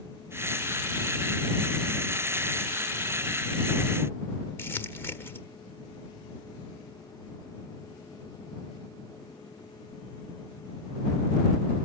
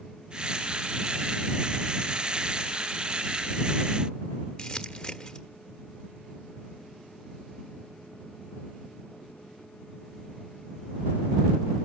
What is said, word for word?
(no speech)